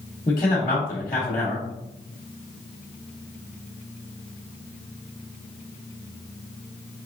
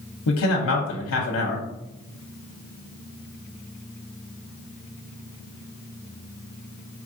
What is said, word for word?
We cannot mount them in half an hour.